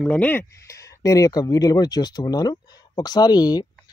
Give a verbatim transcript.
లోనే నేను ఈ యొక్క వీడియోలు కూడా చేస్తూ ఉన్నాను. ఒకసారి